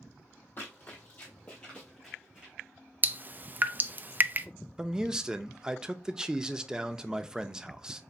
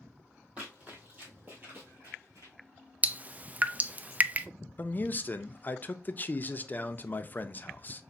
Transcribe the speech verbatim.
From Houston, I took the cheeses down to my friend's house.